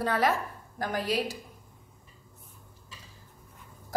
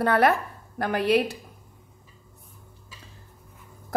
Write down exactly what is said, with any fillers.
அதனால நம்ம எயிட்